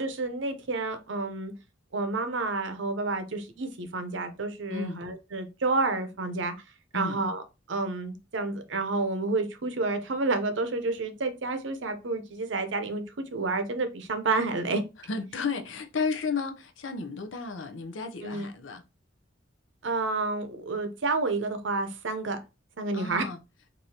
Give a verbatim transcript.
就是那天，嗯，我妈妈和我爸爸就是一起放假，都是好嗯。像是周二放假，然嗯。后，嗯，这样子，然后我们会出去玩儿，他们两个都说就是在家休息还不如直接宅在家里，因为出去玩儿真的比上班还累。对，但是呢，像你们都大了，你们家几个嗯。孩子？嗯，我加我一个的话三个，三个女孩儿。哦。